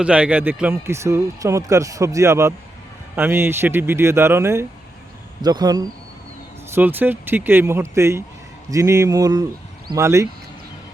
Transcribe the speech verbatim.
জায়গায় দেখলাম কিছু চমৎকার সবজি আবাদ। আমি সেটি ভিডিও ধারণে যখন চলছে ঠিক এই মুহূর্তেই যিনি মূল মালিক